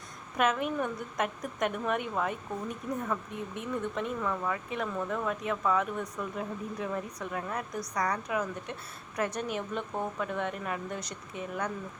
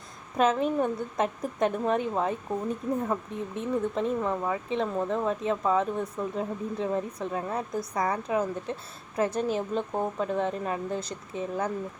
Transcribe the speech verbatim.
பிரவீன் வந்து தட்டு தடுமாறி வாய் கோணிக்கின்னு அப்படி இப்படின்னு இது பண்ணி வாழ்க்கையில் மொதல் வாட்டியாக பார்வை சொல்கிறேன் அப்படின்ற மாதிரி சொல்கிறாங்க. அடுத்து சாண்ட்ரா வந்துட்டு பிரஜன் எவ்வளோ கோவப்படுவார் நடந்த விஷயத்துக்கு எல்லாம்